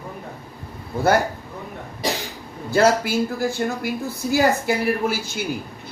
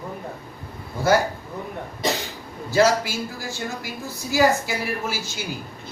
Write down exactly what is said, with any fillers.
কোথায়? যারা পিন্টুকে চেনো, পিন্টু সিরিয়াস ক্যান্ডিডেট বলে চিনি।